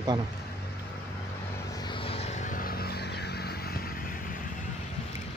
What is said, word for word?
Pana.